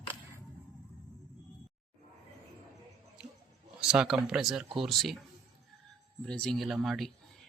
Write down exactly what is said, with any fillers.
ಹೊಸ ಕಂಪ್ರೆಸರ್ ಕೂರಿಸಿ ಬ್ರೇಜಿಂಗ್ ಎಲ್ಲ ಮಾಡಿ